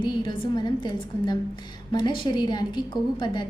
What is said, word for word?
ఈరోజు మనం తెలుసుకుందాం. మన శరీరానికి కొవ్వు పదార్థం